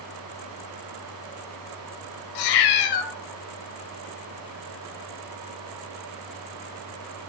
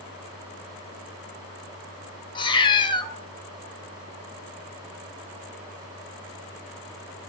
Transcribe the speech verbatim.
(no speech)